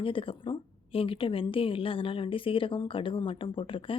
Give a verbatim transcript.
அதுக்கப்புறம் என்கிட்ட வெந்தயம் இல்லை, அதனால் வேண்டி சீரகம் கடுகு மட்டும் போட்டிருக்கேன்.